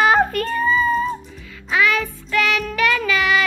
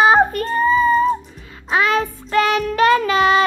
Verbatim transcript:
love you. I spend the night.